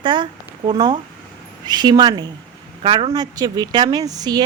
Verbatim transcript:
কোনো সীমা নেই, কারণ হচ্ছে ভিটামিন সি